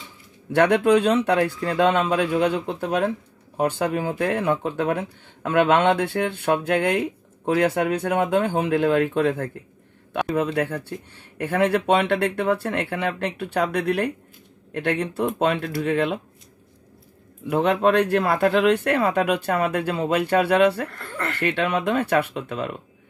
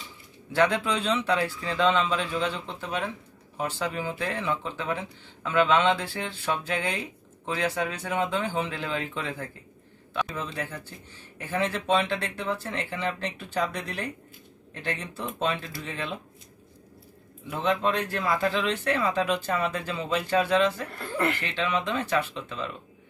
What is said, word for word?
যাদের প্রয়োজন তারা স্ক্রিনে দেওয়া নাম্বারে যোগাযোগ করতে পারেন, হোয়াটসঅ্যাপ ইমোতে নক করতে পারেন। আমরা বাংলাদেশের সব জায়গায় কোরিয়ার সার্ভিসের মাধ্যমে হোম ডেলিভারি করে থাকি। তো এইভাবে দেখাচ্ছি, এখানে যে পয়েন্টটা দেখতে পাচ্ছেন এখানে আপনি একটু চাপ দিয়ে দিলেই এটা কিন্তু পয়েন্টে ঢুকে গেল। ঢোকার পরে যে মাথাটা রয়েছে, মাথাটা হচ্ছে আমাদের যে মোবাইল চার্জার আছে সেটার মাধ্যমে চার্জ করতে পারবো।